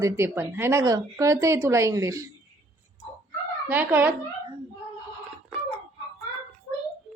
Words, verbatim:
ते पण आहे ना ग, कळतंय तुला इंग्लिश नाही कळत?